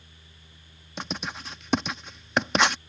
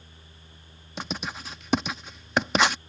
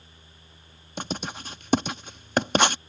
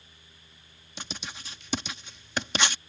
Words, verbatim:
(no speech)